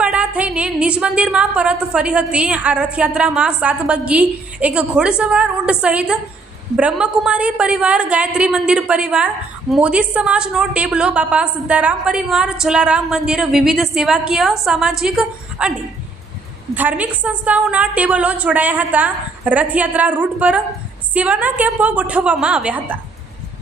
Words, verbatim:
પગપાળા થઈને નિજ મંદિરમાં પરત ફરી હતી। આ રથયાત્રામાં સાત બગ્ગી, એક ઘોડસવાર ઊંટ સહિત બ્રહ્મકુમારી પરિવાર, ગાયત્રી મંદિર પરિવાર, મોદી સમાજનો ટેબલો, બાપા સીતારામ પરિવાર, જલારામ મંદિર, વિવિધ સેવાકીય, સામાજિક અને ધાર્મિક સંસ્થાઓના ટેબલો જોડાયા હતા। રથયાત્રા રૂટ પર સેવાના કેમ્પો ગોઠવવામાં આવ્યા હતા।